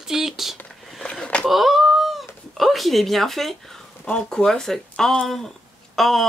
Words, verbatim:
tic. Oh, oh qu'il est bien fait. En quoi ça? En... en...